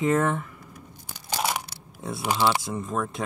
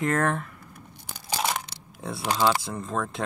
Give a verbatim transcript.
Here is the Hotson Vortex